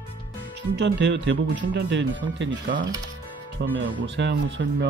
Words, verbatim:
충전되어 대부분 충전되어 있는 상태니까 처음에 하고 사용 설명